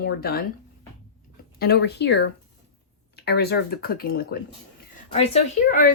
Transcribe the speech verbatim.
more done. And over here, I reserved the cooking liquid. All right, so here are